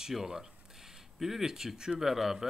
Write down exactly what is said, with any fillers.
kiçik olar. Bilirik ki, Q bərabər